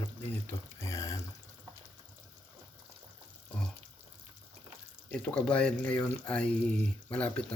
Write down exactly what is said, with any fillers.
Ganito. Ayan. Oh. Ito kabayan ngayon ay malapit na